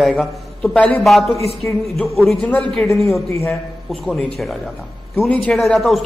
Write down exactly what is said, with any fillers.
जाएगा। तो पहली बात तो इस किडनी जो ओरिजिनल किडनी होती है उसको नहीं छेड़ा जाता। क्यों नहीं छेड़ा जाता?